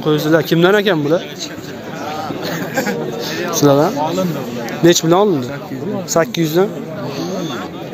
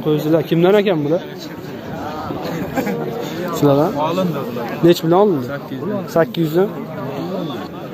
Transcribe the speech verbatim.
Qo'yizlar kimdan ekan bular? Sizlardan? Olindi bular. Nech bilan olindi? sakkiz yuz dan.